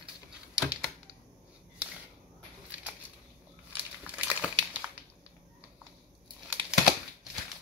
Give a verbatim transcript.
(no speech)